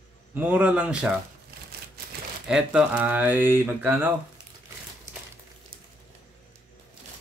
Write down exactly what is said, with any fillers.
Mura lang siya. Ito ay magkano?